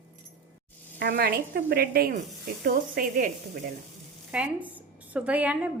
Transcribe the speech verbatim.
நம்ம அனைத்து பிரெட்டையும் டோஸ்ட் செய்து எடுத்து விடலாம். ஃப்ரெண்ட்ஸ், சுவையான